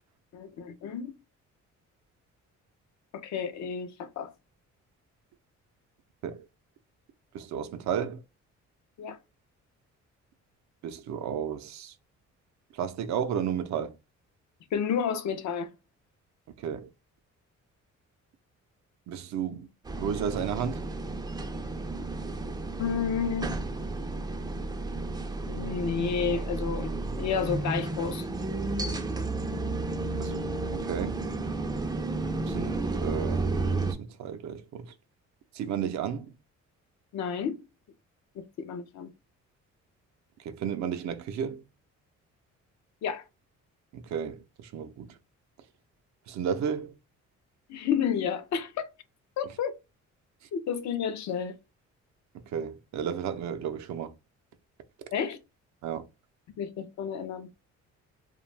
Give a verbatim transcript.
Mm, mm, mm. Okay, ich hab was. Okay. Bist du aus Metall? Ja. Bist du aus Plastik auch oder nur Metall? Ich bin nur aus Metall. Okay. Bist du größer als eine Hand? Mm, nee, also eher so gleich groß. Okay. Sind, äh, das Metall gleich groß. Zieht man dich an? Nein, mich zieht man nicht an. Okay, findet man dich in der Küche? Ja. Okay, das ist schon mal gut. Bist du ein Löffel? Ja. Das ging jetzt schnell. Okay, der Löffel hatten wir, glaube ich, schon mal. Echt? Ja. Kann mich nicht dran erinnern.